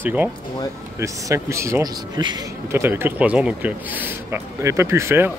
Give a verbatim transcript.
C'est grand. Ouais. Et cinq ou six ans, je sais plus. Et toi, t'avais que trois ans, donc euh, voilà. T'avais pas pu faire.